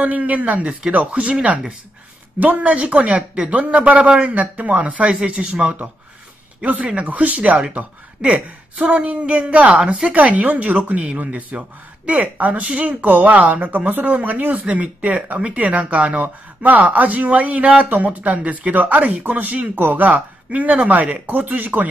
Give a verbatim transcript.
人間なんですけど、不死身なんです。どんな事故にあって、どんなバラバラになっても、あの、再生してしまうと。要するになんか不死であると。で、その人間が、あの、世界によんじゅうろくにんいるんですよ。で、あの、主人公は、なんか、まあ、それをニュースで見て、見て、なんかあの、まあ、味はいいなと思ってたんですけど、ある日、この主人公が、みんなの前で交通事故に